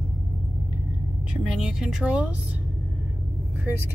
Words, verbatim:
To menu controls, cruise